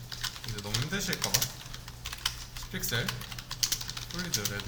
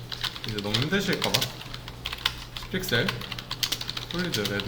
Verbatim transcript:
이제 너무 힘드실까봐 픽셀 솔리드 레드